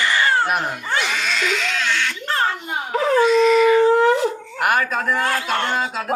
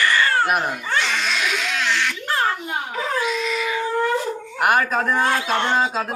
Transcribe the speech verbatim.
আর কাঁদে না, কাঁদে না, কাঁদে